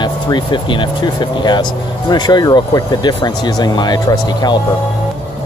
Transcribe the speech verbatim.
F three fifty and F two fifty has. I'm going to show you real quick the difference using my trusty caliper.